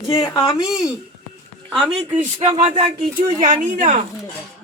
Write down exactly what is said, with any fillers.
যে আমি আমি কৃষ্ণ কথা কিছু জানি না।